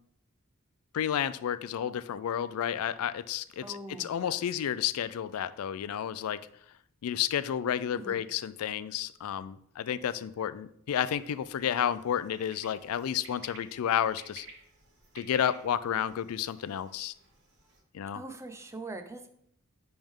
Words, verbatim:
Freelance work is a whole different world, right? I I it's it's it's Oh, almost yes. easier to schedule that though, you know, it's like you schedule regular Mhm. breaks and things. Um, I think that's important. Yeah, I think people forget how important it is, like at least once every two hours to s- to get up, walk around, go do something else, you know? Oh, for sure. Because